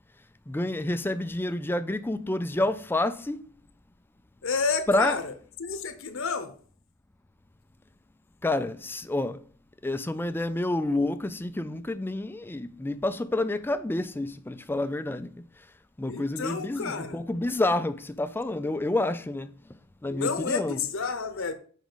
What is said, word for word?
ganha, recebe dinheiro de agricultores de alface. É, pra... cara, você acha que não? Cara, ó, essa é uma ideia meio louca, assim, que eu nunca nem, nem passou pela minha cabeça isso, pra te falar a verdade, cara. Uma coisa meio Então, bizarra, um cara, pouco bizarra o que você tá falando, eu, eu acho, né? Na minha não é opinião. bizarra, velho.